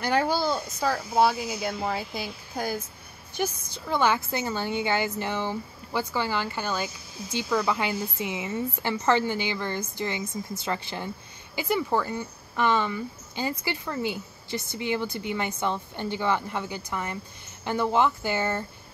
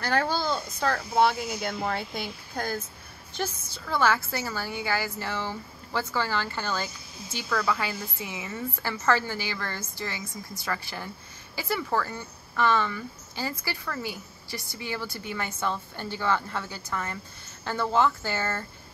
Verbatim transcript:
And I will start vlogging again more, I think, because just relaxing and letting you guys know what's going on kind of like deeper behind the scenes, and pardon the neighbors doing some construction. It's important, um, and it's good for me just to be able to be myself and to go out and have a good time. And the walk there